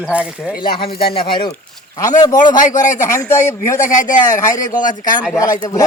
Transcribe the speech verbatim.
হয়ে গেছে এলা আমি জানি না ভাইরো আমার বড় ভাই করাইছে আমি তো এই ভিউটা খাইতে খাইরে গোগা কারণ বলাইতে